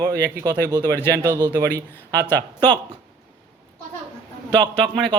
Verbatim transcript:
একই কথাই বলতে পারি, জেন্টল বলতে পারি। আচ্ছা টক, টক টক মানে